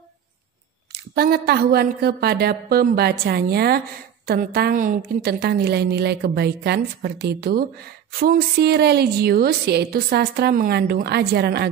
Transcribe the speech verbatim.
pengetahuan kepada pembacanya tentang mungkin tentang nilai-nilai kebaikan seperti itu. Fungsi religius yaitu sastra mengandung ajaran agama